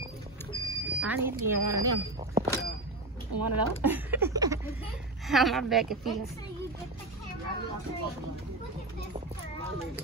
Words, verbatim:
I need to be in one of them. One of those. How my back it feels.